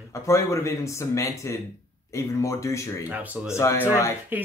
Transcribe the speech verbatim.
I probably would have even cemented even more douchery. Absolutely. So, like...